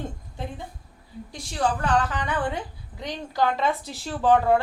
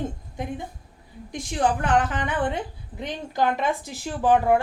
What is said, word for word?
தெரியுதா டிஷ்யூ அவ்வளோ அழகான ஒரு க்ரீன் கான்ட்ராஸ்ட் டிஷ்யூ பார்டரோட